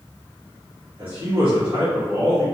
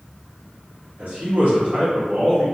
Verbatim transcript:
as he was the type of all the